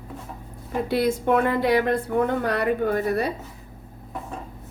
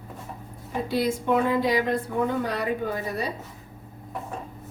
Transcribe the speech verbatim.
ടീസ്പൂണും table സ്പൂണും മാറിപ്പോരുത്.